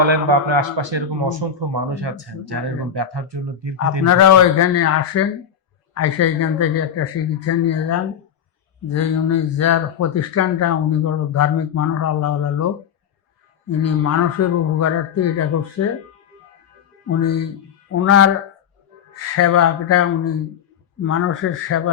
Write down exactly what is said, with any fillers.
বলেন বা আপনার আশপাশে এরকম অসংখ্য মানুষ আছেন যারা এরকম ব্যথার জন্য দীর্ঘদিন, আপনারাও এখানে আসেন, আইসা এখান থেকে একটা চিকিৎসা নিয়ে যান। যে উনি যার প্রতিষ্ঠানটা উনি বড় ধার্মিক মানুষ, আল্লাহওয়ালা লোক, ইনি মানুষের উপকারার্থে এটা করছে। উনি ওনার সেবাটা উনি মানুষের সেবা